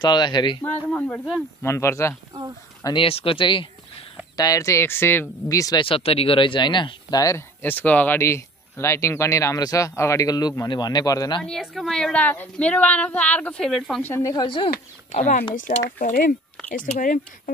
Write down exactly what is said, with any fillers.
चलाउँदाखेरि मनपर्छ। अनि यसको चाहिँ टायर चाहिँ एक सय बिस बाई सत्तरीको रहेछ होइन टायर। यसको अगाडि लाइटिङ पनि राम्रो छ, अगाडिको लुक भने भन्नै पर्दैन। अनि यसकोमा एउटा मेरो वान अफ द अर्को फेभरेट फङ्सन देखाउँछु। अब हामीले यसलाई अफ गऱ्यौँ, यस्तो गऱ्यौँ।